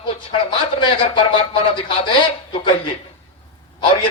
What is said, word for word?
को क्षण मात्र में अगर परमात्मा न दिखा दे तो कहिए। और ये